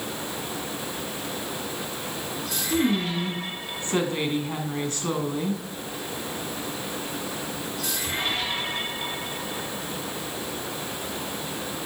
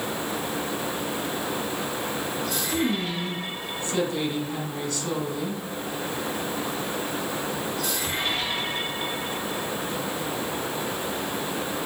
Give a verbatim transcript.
said Lady Henry slowly.